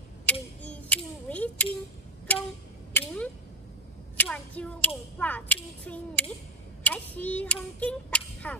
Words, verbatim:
文艺新为军公营，全球文化青春年，还是红景大行。